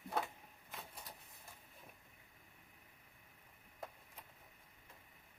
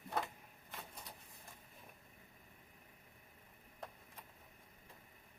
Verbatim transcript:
(no speech)